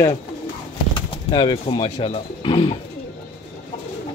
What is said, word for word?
ਇਹ ਵੇਖੋ ਮਾਸ਼ਾਅੱਲਾ